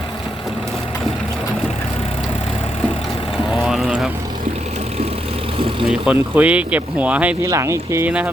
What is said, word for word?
อ๋อนะครับมีคนคุยเก็บหัวให้ทีหลังอีกทีนะครับ